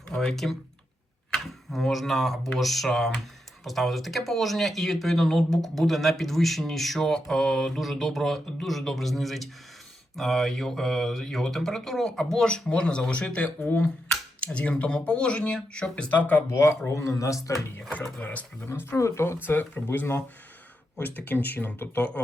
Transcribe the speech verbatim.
які можна або ж поставити в таке положення, і, відповідно, ноутбук буде на підвищенні, що е, дуже добре, дуже добре знизить е, його, е, його температуру, або ж можна залишити у зігнутому положенні, щоб підставка була ровно на столі. Якщо зараз продемонструю, то це приблизно ось таким чином. Тобто